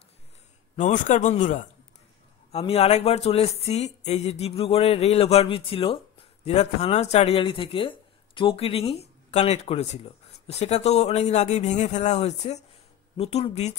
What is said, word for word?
नमस्कार बंधुरा आमी आरेकबार चले एसेছি এই যে ডিব্রুগড়ের রেল ওভারব্রিজ ছিল যেটা থানার চারিয়ালি থেকে চৌকিডিঙ্গি কানেক্ট করেছিল। তো সেটা তো অনেকদিন আগেই ভেঙে ফেলা হয়েছে। নতুন ব্রিজ